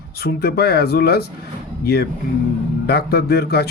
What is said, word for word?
শুনতে পাই, as well as ইয়ে ডাক্তারদের কাছে